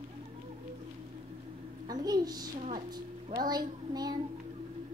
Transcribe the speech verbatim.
I'm getting shot. Really, man?